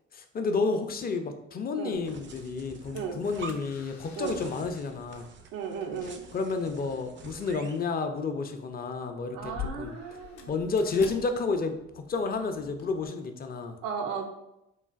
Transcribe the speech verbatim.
근데 너 혹시 막 부모님들이 부- 응. 부모님이 걱정이 좀 많으시잖아. 응응응. 그러면은 뭐 무슨 일 없냐 물어보시거나 뭐 이렇게 조금 아. 먼저 지레짐작하고 이제 걱정을 하면서 이제 물어보시는 게 있잖아. 어어.